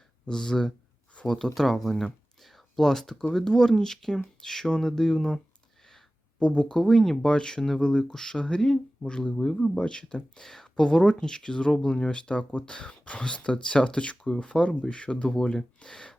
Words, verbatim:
з фото травлення. Пластикові дворнички, що не дивно. По боковині бачу невелику шагрінь, можливо, і ви бачите. Поворотнички зроблені ось так от, просто цяточкою фарби, що доволі